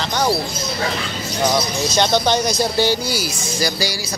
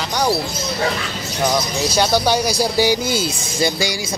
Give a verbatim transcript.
Takaw. Okay, shoutout tayo kay Sir Dennis. Sir Dennis